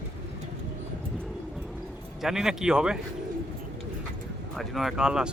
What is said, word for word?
জানি না কি হবে, আজ নয় কাল